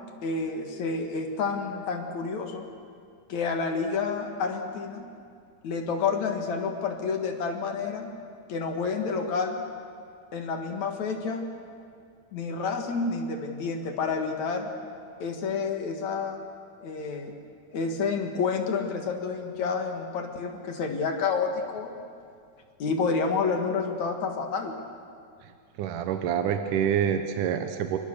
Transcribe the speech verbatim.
eh, se, es tan, tan curioso que a la Liga Argentina le toca organizar los partidos de tal manera que no jueguen de local en la misma fecha ni Racing ni Independiente, para evitar ese, esa, eh, ese encuentro entre esas dos hinchadas en un partido, porque sería caótico y podríamos hablar de un resultado hasta fatal. Claro, claro, es que se, se